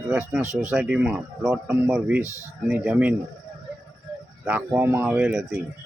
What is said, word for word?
ટ્રસ્ટના સોસાયટીમાં plot number વીસની જમીન રાખવામાં આવેલ હતી.